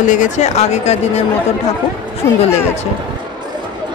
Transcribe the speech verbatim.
লেগেছে, আগেকার দিনের মতন ঠাকুর সুন্দর লেগেছে।